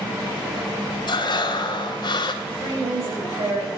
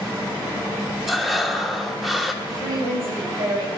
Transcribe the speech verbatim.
Three minutes to carry.